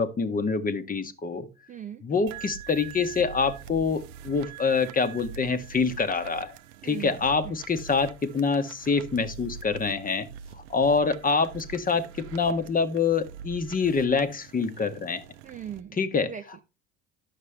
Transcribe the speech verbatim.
अपनी वल्नरेबिलिटीज़ को, हुँ, वो किस तरीके से आपको वो अ, क्या बोलते हैं फ़ील करा रहा है, ठीक है? हुँ, आप हुँ, उसके साथ कितना सेफ़ महसूस कर रहे हैं और आप उसके साथ कितना मतलब ईज़ी रिलैक्स फ़ील कर रहे हैं, हुँ, ठीक है? एग्ज़ैक्टली।